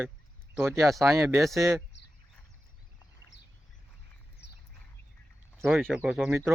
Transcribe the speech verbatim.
તો ત્યાં સાંયે બેસે. જોઈ શકો છો મિત્રો.